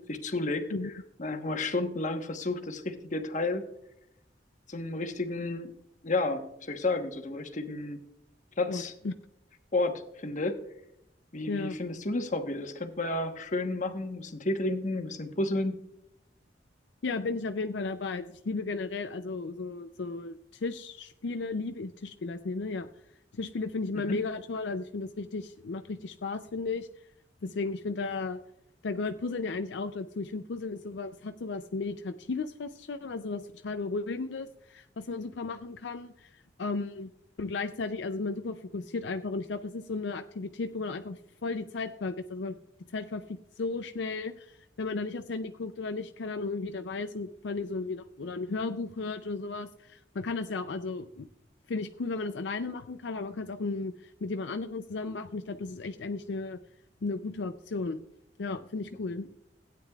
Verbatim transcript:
sich zulegt, mhm. und einfach mal stundenlang versucht, das richtige Teil zum richtigen, ja, wie soll ich sagen, zu dem richtigen Platz, mhm. Ort findet. Wie, ja. wie findest du das Hobby? Das könnte man ja schön machen, ein bisschen Tee trinken, ein bisschen puzzeln. Ja, bin ich auf jeden Fall dabei. Also ich liebe generell, also so, so Tischspiele, liebe ich, Tischspiele heißen die, ne? Ja. Tischspiele finde ich immer mhm. mega toll, also ich finde das richtig, macht richtig Spaß, finde ich. Deswegen, ich finde, da, da gehört Puzzeln ja eigentlich auch dazu. Ich finde, Puzzeln ist sowas, hat sowas Meditatives fast schon, also was total Beruhigendes, was man super machen kann. Ähm, Und gleichzeitig, also man super fokussiert einfach, und ich glaube, das ist so eine Aktivität, wo man einfach voll die Zeit vergisst. Also man, die Zeit verfliegt so schnell, wenn man da nicht aufs Handy guckt oder nicht, keine Ahnung, irgendwie dabei ist und vor allem so irgendwie noch, oder ein Hörbuch hört oder sowas. Man kann das ja auch, also finde ich cool, wenn man das alleine machen kann, aber man kann es auch ein, mit jemand anderem zusammen machen. Ich glaube, das ist echt eigentlich eine, eine gute Option. Ja, finde ich cool.